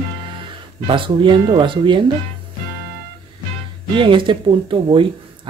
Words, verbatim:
Va subiendo, va subiendo. Y en este punto voy